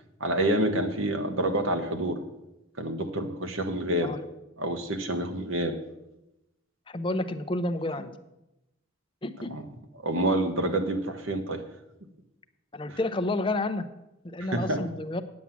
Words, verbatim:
على ايامي كان في درجات على الحضور، كان الدكتور بيخش ياخد اه الغياب او السكشن ياخد الغياب. احب اقول لك ان كل ده موجود عندي. امال الدرجات دي بتروح فين طيب؟ انا قلت لك الله الغني عنك، لان انا اصلا في دمياط